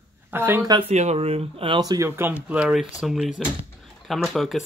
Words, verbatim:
I think that's the other room, and also you've gone blurry for some reason. Camera focus.